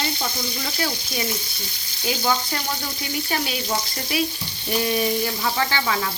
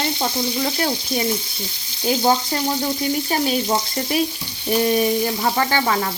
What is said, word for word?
আমি পটলগুলোকে উঠিয়ে নিচ্ছি, এই বক্সের মধ্যে উঠিয়ে নিচ্ছি। আমি এই বক্সেতেই ভাপাটা বানাবো।